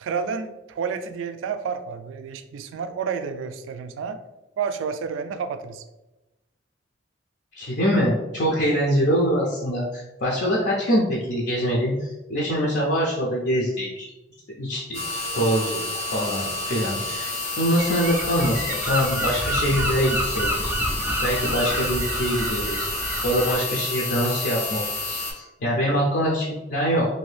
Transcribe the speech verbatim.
Kralın tuvaleti diye bir tane park var. Böyle değişik bir isim var. Orayı da gösteririm sana. Varşova serüvenini kapatırız. Bir şey değil mi? Çok eğlenceli olur aslında. Varşova'da kaç gün peki gezmeliyim? Bir de şimdi mesela Varşova'da gezdik, işte içtik, tozduk falan filan. Bunun sınırda kalmasa, sonra başka şehirlere gitseydik. Belki başka bir ülkeye gideriz. Sonra başka şehirde nasıl yapmalıyız? Yani benim aklımda hiçbir plan yok.